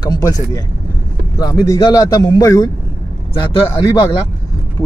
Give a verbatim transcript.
Compulsory आहे. तर आम्ही निघालो आता मुंबईहून, जातोय अलिबागला.